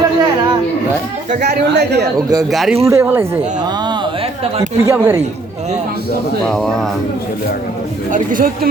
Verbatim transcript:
গাড়ি উল্টে ফেলাইছে পিকআপ গাড়ি বাবা আর কি সত্যি